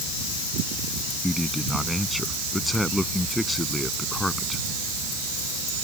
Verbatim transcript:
Edie did not answer, but sat looking fixedly at the carpet.